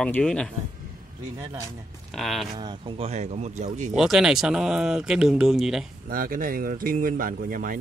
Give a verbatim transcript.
Con dưới nè. Zin hết lại nè. À. à không có hề có một dấu gì nhé. Ủa cái này sao nó cái đường đường gì đây? Là cái này zin nguyên bản của nhà máy.